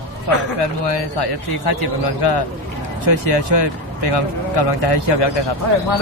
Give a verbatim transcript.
ฝากแฟนมวยสายเอฟซีค่ายจิตเมืองนนท์ก็ช่วยเชียร์ช่วยเป็นกำลังใจให้เขี้ยวยักษ์ด้วยครับ